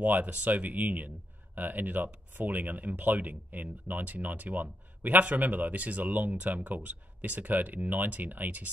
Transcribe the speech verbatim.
why the Soviet Union uh, ended up falling and imploding in nineteen ninety-one. We have to remember, though, this is a long-term cause. This occurred in nineteen eighty-six.